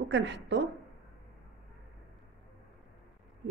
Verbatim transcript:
وكنحطوه